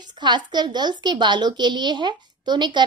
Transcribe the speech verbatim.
खासकर गर्ल्स के बालों के लिए है, तो उन्हें